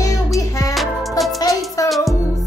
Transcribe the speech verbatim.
And we have potatoes.